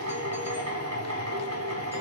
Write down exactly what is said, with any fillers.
(no speech)